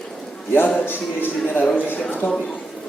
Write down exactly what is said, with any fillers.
Janek, jeśli nie narodzi się w Tobie.